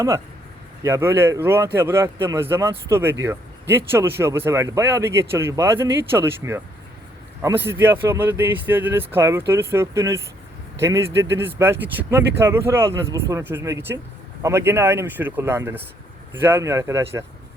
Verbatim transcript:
Ama ya böyle rulantaya bıraktığımız zaman stop ediyor. Geç çalışıyor bu sefer de. Bayağı bir geç çalışıyor. Bazen de hiç çalışmıyor. Ama siz diyaframları değiştirdiniz, karbüratörü söktünüz, temizlediniz. Belki çıkma bir karbüratör aldınız bu sorunu çözmek için. Ama gene aynı müşteri kullandınız. Düzelmiyor arkadaşlar.